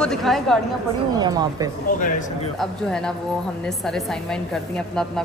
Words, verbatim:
वो दिखाएं गाड़ियाँ पड़ी हुई हैं वहाँ पे। अब जो है ना वो हमने सारे साइन वाइन कर दिए, अपना अपना